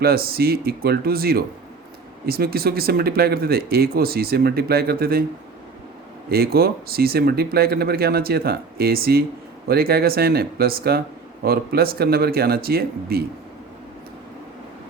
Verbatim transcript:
Plus C equal to zero. इसमें किसको किससे मल्टीप्लाई करते थे, ए को सी से मल्टीप्लाई करते थे। ए को सी से मल्टीप्लाई करने पर क्या आना चाहिए था, ए सी, और एक आएगा साइन है प्लस का, और प्लस करने पर क्या आना चाहिए, बी।